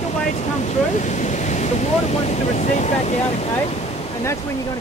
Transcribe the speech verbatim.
The waves come through, the water wants to recede back out, okay? And that's when you're going to